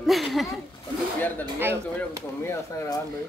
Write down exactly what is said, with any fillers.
No te pierdas el video, que mira que conmigo está grabando ahí.